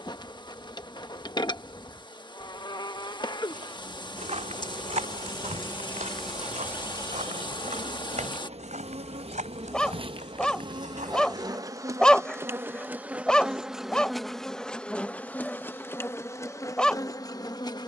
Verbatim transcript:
(no speech)